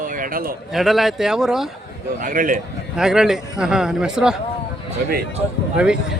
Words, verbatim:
ಎಡಲ ಆಯ್ತು. ಯಾವೂರು? ನಾಗರಳ್ಳಿ. ನಾಗರಳ್ಳಿ. ಹಾಂ ಹಾಂ. ನಿಮ್ಮ ಹೆಸರು? ರವಿ. ರವಿ.